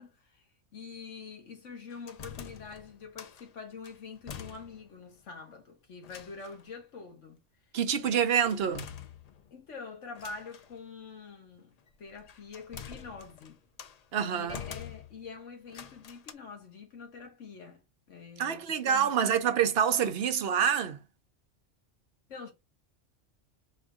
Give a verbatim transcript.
E, e surgiu uma oportunidade de eu participar de um evento de um amigo no sábado, que vai durar o dia todo. Que tipo de evento? Então, eu trabalho com terapia com hipnose. Uhum. E, é, e é um evento de hipnose, de hipnoterapia. É, Ai, que legal! Mas aí tu vai prestar o serviço lá? Então,